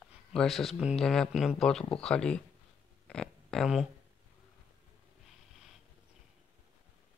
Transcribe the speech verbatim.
Guys इस बंदे ने अपने बहुत वो खा ली एमो।